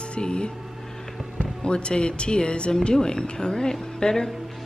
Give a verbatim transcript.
see what T is I'm doing. All right, better?